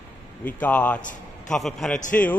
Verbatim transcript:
We got Kafapana two.